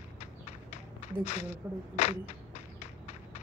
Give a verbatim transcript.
देखिए